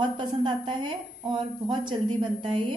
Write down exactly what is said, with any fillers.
बहुत पसंद आता है और बहुत जल्दी बनता है ये।